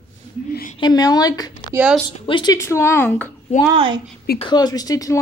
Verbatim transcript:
Hey Malik, yes, we stayed too long. Why? Because we stayed too long.